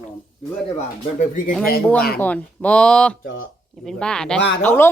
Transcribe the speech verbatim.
หรือว่าได้บ้ามันเป็นพริกแกงมันบวมก่อนบ่อย่าเป็นบ้าได้เอาลง